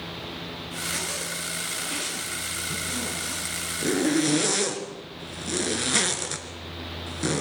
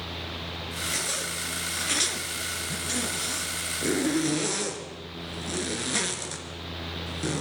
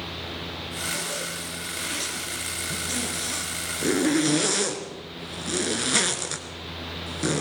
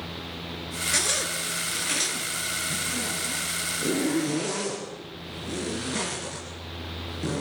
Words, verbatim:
(no speech)